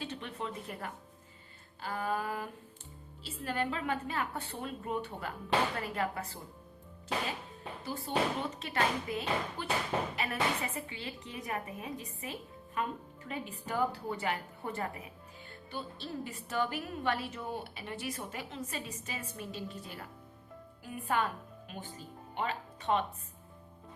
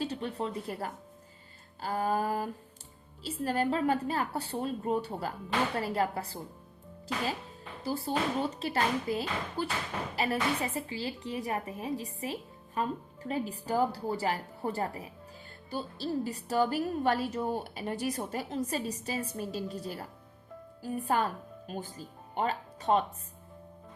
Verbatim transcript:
Triple four दिखेगा। आ, इस नवंबर month में आपका सोल ग्रोथ होगा, ग्रो करेंगे आपका सोल, ठीक है। तो सोल ग्रोथ के टाइम पे कुछ एनर्जीज ऐसे क्रिएट किए जाते हैं जिससे हम थोड़ा डिस्टर्ब हो जा हो जाते हैं। तो इन डिस्टर्बिंग वाली जो एनर्जीज होते हैं उनसे डिस्टेंस मेंटेन कीजिएगा, इंसान मोस्टली और थॉट्स।